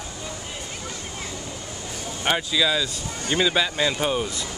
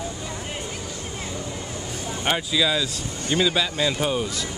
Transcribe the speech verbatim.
Alright, you guys, give me the Batman pose.